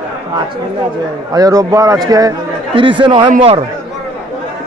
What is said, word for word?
আজ রোববার, আজকে তিরিশে নভেম্বর।